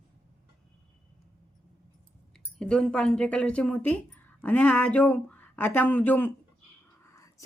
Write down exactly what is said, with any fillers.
हे दोन पांढरे कलरचे मोती आणि हा जो आता जो